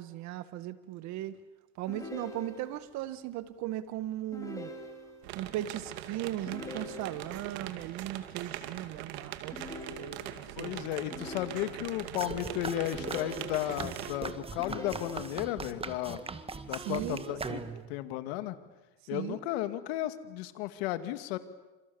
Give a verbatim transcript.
cozinhar, fazer purê. Palmito não, palmito é gostoso assim pra tu comer como um, um petisquinho junto com salame, ali, um queijinho, né? Pois é, e tu sabia que o palmito ele é extraído da, da, do caule da bananeira, velho? Da, da planta da, que tem a banana? Sim. Eu nunca, eu nunca ia desconfiar disso, sabe?